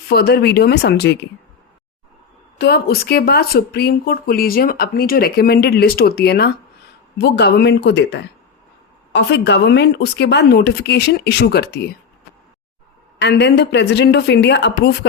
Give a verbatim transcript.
Further video में समझेंगे। तो अब उसके बाद सुप्रीम कोर्ट कोलिजियम अपनी जो रिकमेंडेड लिस्ट होती है ना, वो गवर्नमेंट को देता है और फिर गवर्नमेंट उसके बाद नोटिफिकेशन इशू करती है and then the president of India approve